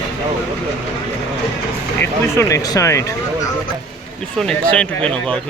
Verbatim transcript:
એકવીસો ને એકસાઠ એકવીસો ને એકસાઠ રૂપિયાનો ભાવ છે.